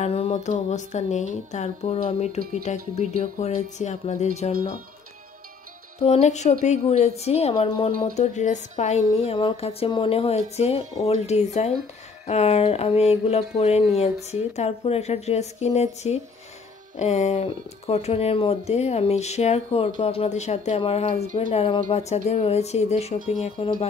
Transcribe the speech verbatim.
আনার মতো অবস্থা নেই, তারপরও আমি টুকিটাকি ভিডিও করেছি আপনাদের জন্য। তো অনেক শপেই ঘুরেছি, আমার মন মতো ড্রেস পাইনি। আমার কাছে মনে হয়েছে ওল্ড ডিজাইন, আর আমি এগুলো পরে নিয়েছি। তারপর একটা ড্রেস কিনেছি কটনের মধ্যে, আমি শেয়ার করব আপনাদের সাথে। আমার হাজব্যান্ড আর আমার বাচ্চাদের রয়েছে ঈদের শপিং এখনও